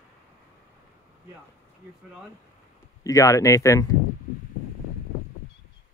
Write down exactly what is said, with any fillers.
Yeah, get your foot on. You got it, Nathan.